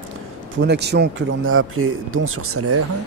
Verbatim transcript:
pour une action que l'on a appelée don sur salaire.